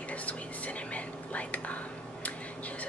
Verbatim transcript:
The sweet cinnamon, like um here's